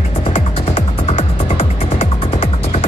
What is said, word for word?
(no speech)